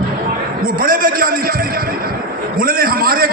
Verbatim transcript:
वो बड़े वैज्ञानिक थे। उन्होंने हमारे